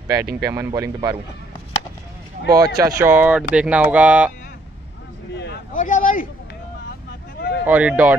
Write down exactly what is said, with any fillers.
Batting पे अमन, bowling पे बारू। बहुत अच्छा शॉट, देखना होगा और ये डॉट।